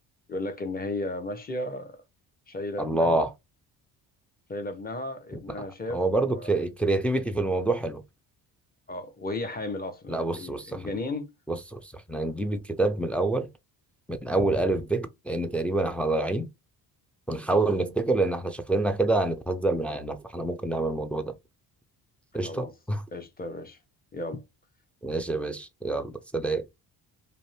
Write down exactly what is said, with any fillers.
يقول لك ان هي ماشيه شايله ابنها، الله. شايله ابنها ابنها هو شاف برضو و... الكرياتيفيتي في الموضوع حلو. اه وهي حامل اصلا لا، بص ال- بص احنا الجنين. بص بص احنا هنجيب الكتاب من الأول، من أول ألف ب، لأن تقريبا احنا ضايعين، ونحاول نفتكر، لأن احنا شكلنا كده هنتهزم من عنا، فاحنا ممكن نعمل الموضوع ده. قشطة. خلاص قشطه يا باشا. يلا. ماشي يا باشا، يلا سلام.